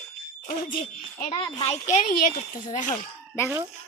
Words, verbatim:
এটা বাইকের ইয়ে করতেছে, দেখো দেখো